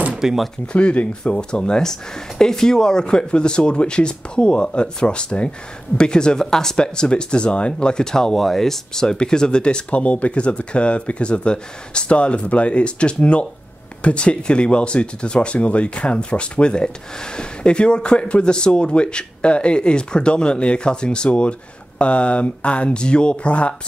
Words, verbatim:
would be my concluding thought on this. If you are equipped with a sword which is poor at thrusting because of aspects of its design, like a Talwar is, so because of the disc pommel, because of the curve, because of the style of the blade, it's just not particularly well suited to thrusting, although you can thrust with it. If you're equipped with a sword which uh, is predominantly a cutting sword, um, and you're perhaps